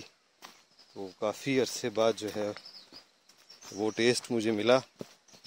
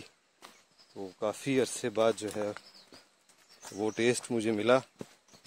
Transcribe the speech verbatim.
तो काफ़ी अरसे बाद जो है वो टेस्ट मुझे मिला